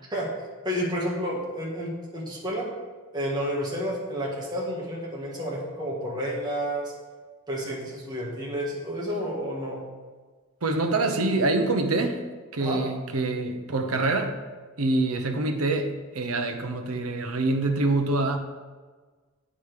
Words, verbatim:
Oye, por ejemplo, en, en- en tu escuela, en la universidad en la que estás, me imagino que también se manejan como por reglas, presidentes estudiantiles y todo eso, ¿o no? Pues no tan así, hay un comité que, Ajá. que por carrera y ese comité, eh, como te diré, rinde tributo a